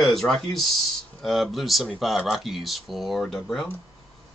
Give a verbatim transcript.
Rockies, uh, Blues seventy-five, Rockies for Doug Brown.